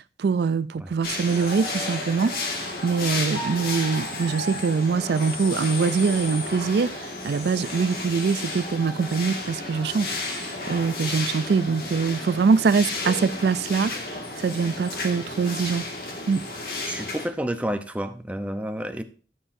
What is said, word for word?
pour, euh, pour Ouais. pouvoir s'améliorer tout simplement. Mais, euh, mais- mais je sais que moi, c'est avant tout un loisir et un plaisir. À la base, le ukulélé, c'était pour m'accompagner parce que je chante, euh, que j'aime chanter. Donc, euh, il faut vraiment que ça reste à cette place-là, que ça ne devienne pas trop, trop exigeant. Mm. Je suis complètement d'accord avec toi. Euh, et